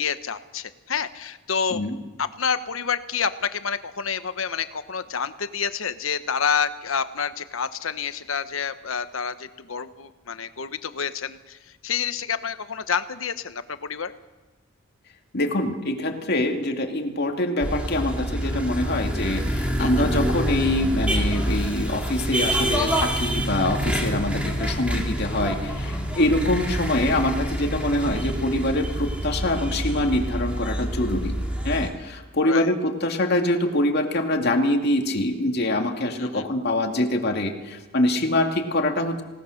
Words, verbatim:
দিয়ে যাচ্ছেন, হ্যাঁ? তো হুম। আপনার পরিবার কি আপনাকে মানে কখনো এভাবে মানে কখনো জানতে দিয়েছে যে তারা আপনার যে কাজটা নিয়ে সেটা যে আ তারা যে একটু গর্ব মানে গর্বিত হয়েছেন, সেই জিনিসটা কি আপনাকে কখনো জানতে দিয়েছেন আপনার পরিবার? দেখুন, এই ক্ষেত্রে যেটা ইম্পোর্টেন্ট ব্যাপার কি আমার কাছে যেটা মনে হয় যে, হু, হু। আমরা যখন এই মানে এই অফিসে আসলে থাকি বা অফিসের আমাদেরকে একটা সময় দিতে হয়। এরকম সময়ে আমার কাছে যেটা মনে হয় যে, পরিবারের প্রত্যাশা এবং সীমা নির্ধারণ করাটা জরুরি। হ্যাঁ? রাইট। পরিবারের প্রত্যাশাটা যেহেতু পরিবারকে আমরা জানিয়ে দিয়েছি যে, আমাকে হু, আসলে হু। কখন পাওয়া যেতে পারে। মানে সীমা ঠিক করাটা হচ্ছে